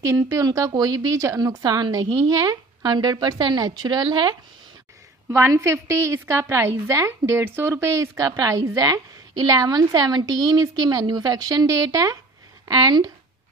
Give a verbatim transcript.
Skin पे उनका कोई भी नुकसान नहीं है, हंड्रेड परसेंट नेचुरल है। वन फिफ्टी इसका प्राइस है, डेढ़ सौ रुपये इसका प्राइस है। इलेवन सेवनटीन इसकी मैन्युफैक्चरिंग डेट है एंड